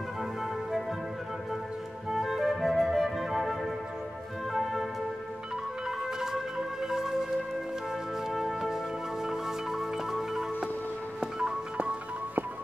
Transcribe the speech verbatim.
(no speech)